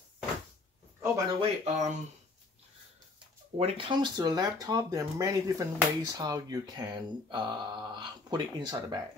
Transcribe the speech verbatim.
Oh, by the way, um, when it comes to the laptop, there are many different ways how you can uh, put it inside the bag.